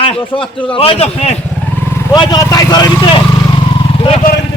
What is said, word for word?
ওই তো ওই তো তাই ঘরের ভিতরে তাই ঘরের ভিতরে